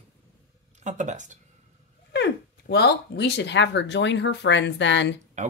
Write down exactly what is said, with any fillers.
Not the best. Hmm. Well, we should have her join her friends then. Okay.